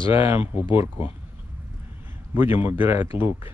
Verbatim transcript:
Продолжаем уборку. Будем убирать лук.